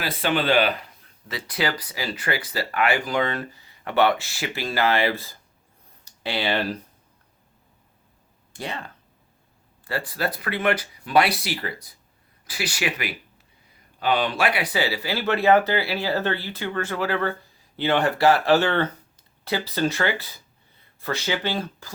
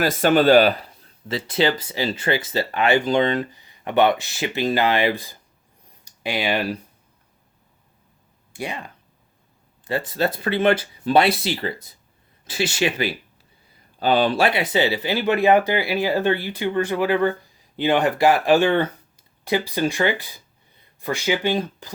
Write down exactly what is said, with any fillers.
Some of the the tips and tricks that I've learned about shipping knives, and yeah, that's that's pretty much my secrets to shipping. Um, like I said, if anybody out there, any other YouTubers or whatever, you know, have got other tips and tricks for shipping, please